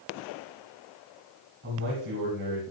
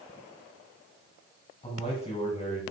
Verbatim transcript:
Unlike the ordinary